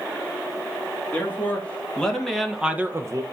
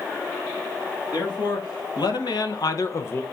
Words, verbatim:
Therefore, let a man either avoid